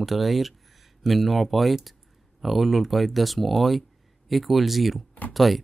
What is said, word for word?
متغير من نوع بايت، اقول له البايت ده اسمه اي ايكوال زيرو. طيب